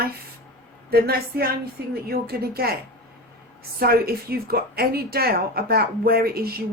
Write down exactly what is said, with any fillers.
life, then that's the only thing that you're going to get. So if you've got any doubt about where it is you